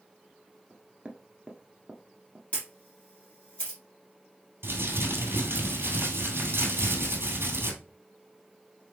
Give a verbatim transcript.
(no speech)